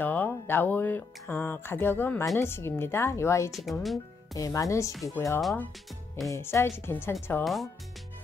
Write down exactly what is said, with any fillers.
나올 어, 가격은 만원씩입니다. 이 아이 지금 예, 만원씩이고요. 예, 사이즈 괜찮죠?